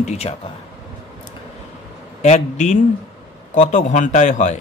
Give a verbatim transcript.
চাকা। একদিন কত ঘন্টায় হয়?